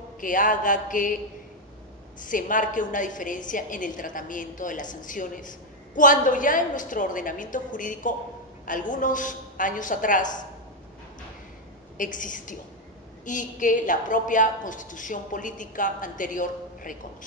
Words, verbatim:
que haga que se marque una diferencia en el tratamiento de las sanciones, cuando ya en nuestro ordenamiento jurídico, algunos años atrás, existió y que la propia Constitución política anterior reconoce.